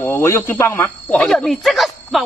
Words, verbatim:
我我又去帮忙。不好意思，哎呦，你这个宝。